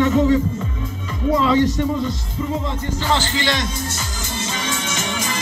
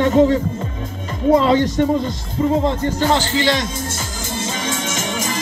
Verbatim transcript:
Na głowie. Wow, jeszcze możesz spróbować, jeszcze masz chwilę.